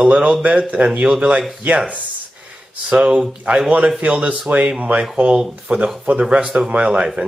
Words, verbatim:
a little bit and you'll be like, yes. So I want to feel this way my whole for the for the rest of my life. And